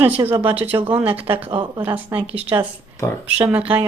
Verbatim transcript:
Można się zobaczyć ogonek tak o raz na jakiś czas tak przemykają.